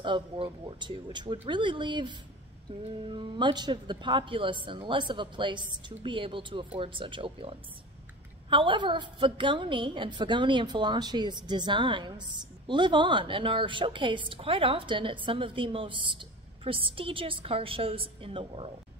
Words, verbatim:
of World War Two, which would really leave much of the populace in less of a place to be able to afford such opulence. However, Fagoni and Fagoni and Falaschi's designs live on and are showcased quite often at some of the most prestigious car shows in the world.